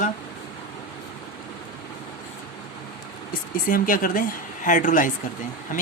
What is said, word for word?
इस, इसे हम क्या करते हैं, हाइड्रोलाइज करते हैं। हमें